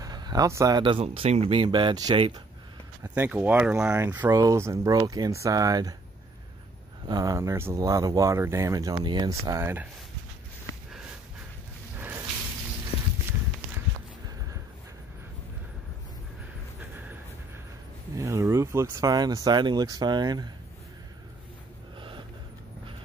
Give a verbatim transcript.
Outside doesn't seem to be in bad shape. I think a water line froze and broke inside. Uh, and there's a lot of water damage on the inside. Yeah, the roof looks fine, the siding looks fine.